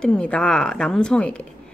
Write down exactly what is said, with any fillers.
뜹니다. 남성에게.